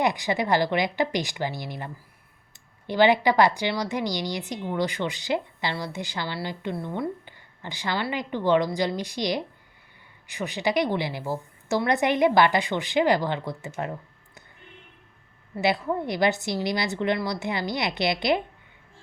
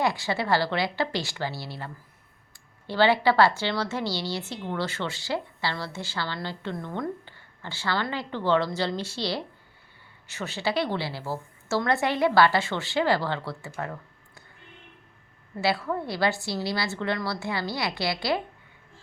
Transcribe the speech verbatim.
একসাথে ভালো করে একটা পেস্ট বানিয়ে নিলাম। এবার একটা পাত্রের মধ্যে নিয়ে নিয়েছি গুঁড়ো সর্ষে, তার মধ্যে সামান্য একটু নুন আর সামান্য একটু গরম জল মিশিয়ে সর্ষেটাকে গুলে নেব। তোমরা চাইলে বাটা সর্ষে ব্যবহার করতে পারো। দেখো এবার চিংড়ি মাছগুলোর মধ্যে আমি একে একে